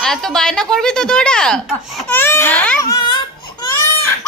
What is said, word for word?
এত বায়না করবি তো তোরা?